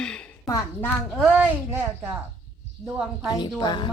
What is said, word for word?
หมันนางเอ้ยแล้วจะดวงไผดวง